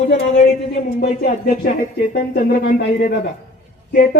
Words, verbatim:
बहुजन आघाडीचे जे मुंबईचे अध्यक्ष आहेत चेतन चंद्रकांत अहिरे दादा, चेतन